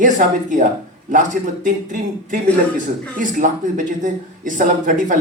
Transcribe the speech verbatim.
ये साबित किया लास्ट ईयर में तीन तीन मिलियन केसेस तीस लाख पे बचे थे, इस साल हम पैंतीस